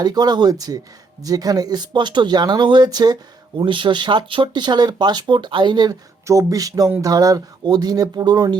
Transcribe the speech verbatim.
জারি করা হয়েছে, যেখানে স্পষ্ট জানানো হয়েছে উনিশশো সাতষট্টি সালের পাসপোর্ট আইনের চব্বিশ নং ধারার অধীনে পুরনো